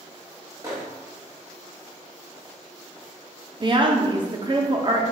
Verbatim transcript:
Beyond these, the critical art